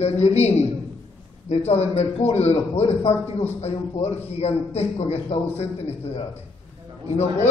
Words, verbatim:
de Angelini, detrás del mercurio, de los poderes fácticos, hay un poder gigantesco que está ausente en este debate. Y no podemos